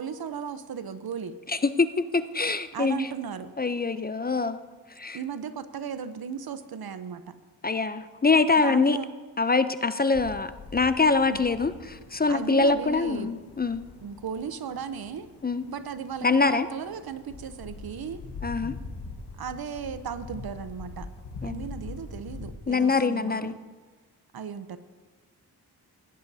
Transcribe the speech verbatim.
గోలీ సోడాలో వస్తది కదా గోలీ. అది అంటున్నారు. అయ్యయ్యో! ఈ మధ్య కొత్తగా ఏదో డ్రింక్స్ వస్తున్నాయన్నమాట. అయ్యా! నేనైతే అవన్నీ దాంట్లో అవాయిడ్ చే అసలు నాకే అలవాటు లేదు. సో, నా అది పిల్లలకు అది కూడా హ్మ్. గోలీ సోడానే. హ్మ్. బట్ అది వాళ్ళకి నన్నారా? కలర్ కలర్‌గా కనిపించేసరికి ఆహా! అదే తాగుతుంటారనమాట. I yeah! మీన్ అదేదో తెలీదు. ఏదో నన్నారి, నన్నారి. అయ్యుంటది.